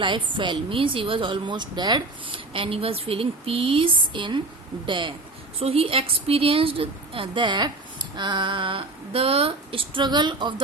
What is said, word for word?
life fell, means he was almost dead and he was feeling peace in death. So he experienced uh, that uh, the struggle of the